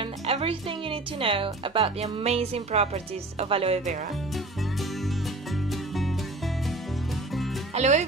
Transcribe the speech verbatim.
Everything you need to know about the amazing properties of aloe vera. Aloe